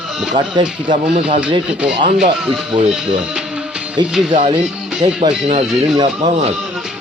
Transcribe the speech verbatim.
Mukaddes kitabımız Hazreti Kur'an da üç boyutlu. Hiçbir zalim tek başına zulüm yapamaz.